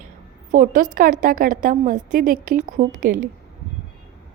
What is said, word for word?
Photos काढता काढता मस्ती देखील खूप केली.